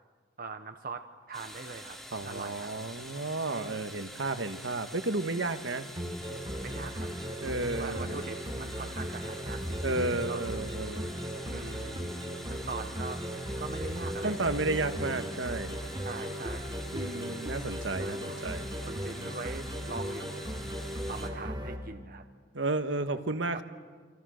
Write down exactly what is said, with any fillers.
น้ำซอสทานได้เลยครับอ๋ออร่อยครับเออเห็นภาพเห็นภาพเฮ้ยก็ดูไม่ยากนะไม่ยากครับเออวัตถุดิบมันค่อนข้างจะง่ายเออขั้นตอนก็ก็ไม่ได้ยากขั้นตอนไม่ได้ยากมากใช่ใช่ใช่น่าสนใจน่าสนใจคนติดไว้ลองเอามาทานให้กินนะครับเออเออขอบคุณมาก